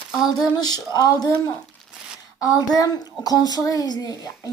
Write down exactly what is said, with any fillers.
aldığımız aldığım aldığım konsola izleyeyim.